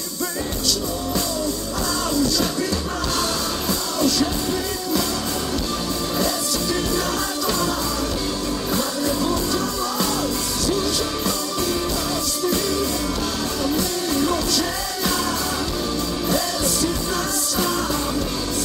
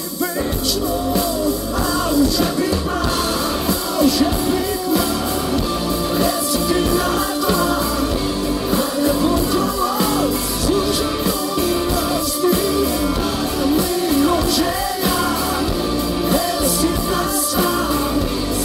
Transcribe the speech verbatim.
Wyszło, a już piękna, a już piękna, jest piękna, ale budowa, służy do nas, miłość.